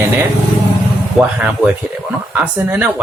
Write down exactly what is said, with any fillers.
နဲ့ဝါဟန်ပွဲဖြစ်တယ်ပေါ့နော်အာဆင်နယ်နဲ့